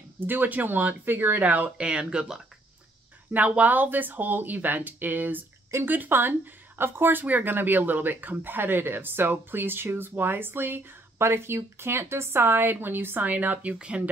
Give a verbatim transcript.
do what you want, figure it out, and good luck. Now, while this whole event is in good fun, of course we are going to be a little bit competitive, so please choose wisely. But if you can't decide when you sign up, you can